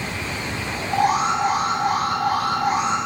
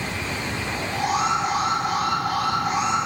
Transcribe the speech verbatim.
(no speech)